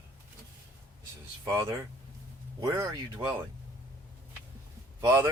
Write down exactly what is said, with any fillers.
He says, Father, where are you dwelling? Father,